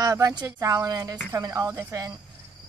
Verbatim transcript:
A bunch of salamanders come in all different